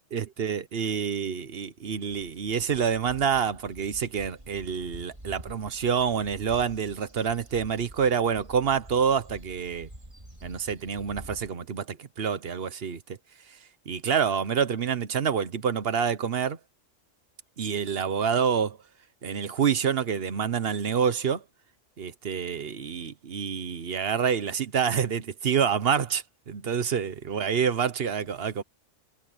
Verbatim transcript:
Este, y, y, y- y ese lo demanda porque dice que el- la promoción o el eslogan del restaurante este de marisco era, bueno, coma todo hasta que, eh, no sé, tenía como una frase como tipo hasta que explote, algo así, ¿viste? Y claro, a Homero terminan echando porque el tipo no paraba de comer y el abogado en el juicio, ¿no? Que demandan al negocio, este, y, y agarra y la cita de testigo a March. Entonces, bueno, ahí March